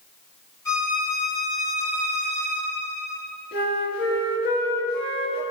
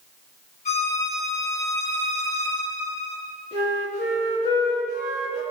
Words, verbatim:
(no speech)